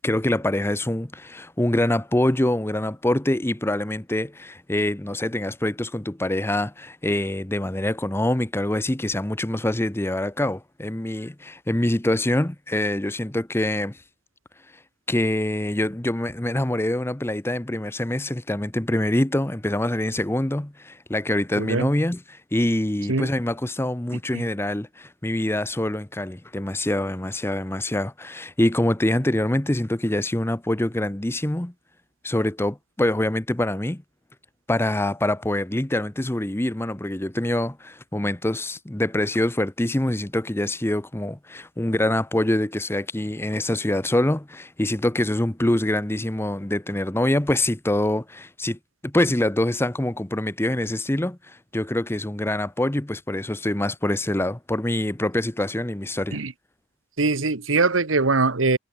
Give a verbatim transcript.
Creo que la pareja es un, un gran apoyo, un gran aporte y probablemente, eh, no sé, tengas proyectos con tu pareja eh, de manera económica, algo así, que sea mucho más fácil de llevar a cabo. En mi, en mi situación, eh, yo siento que que yo, yo me, me enamoré de una peladita en primer semestre, literalmente en primerito, empezamos a salir en segundo, la que ahorita es mi Ok, novia, y pues a sí, mí me ha costado mucho en general mi vida solo en Cali, demasiado, demasiado, demasiado. Y como te dije anteriormente, siento que ya ha sido un apoyo grandísimo, sobre todo, pues obviamente para mí para, para poder literalmente sobrevivir, mano, porque yo he tenido momentos depresivos fuertísimos y siento que ya ha sido como un gran apoyo de que estoy aquí en esta ciudad solo y siento que eso es un plus grandísimo de tener novia, pues si todo, si, pues si las dos están como comprometidas en ese estilo, yo creo que es un gran apoyo y pues por eso estoy más por este lado, por mi propia situación y mi historia. sí, sí, fíjate que bueno,